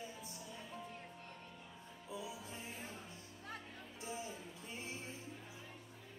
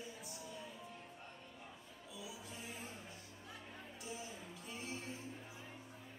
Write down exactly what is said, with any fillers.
Okay, daddy,